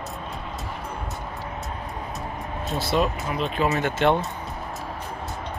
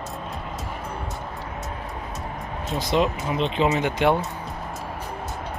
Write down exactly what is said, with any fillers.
Vejam só, andou aqui o homem da tela.